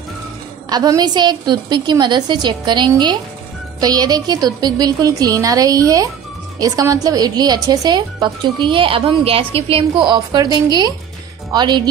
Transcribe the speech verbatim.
अब हम इसे एक टूथपिक की मदद से चेक करेंगे। तो ये देखिए टूथपिक बिल्कुल क्लीन आ रही है, इसका मतलब इडली अच्छे से पक चुकी है। अब हम गैस की फ्लेम को ऑफ कर देंगे और इडली